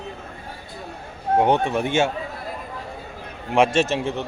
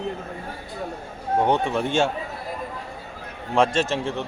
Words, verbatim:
ਬਹੁਤ ਵਧੀਆ, ਮੱਝ ਚੰਗੇ ਦੁੱਧ